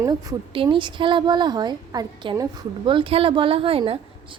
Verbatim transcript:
কেন foot tennis খেলা বলা হয় আর কেন ফুটবল খেলা বলা হয় না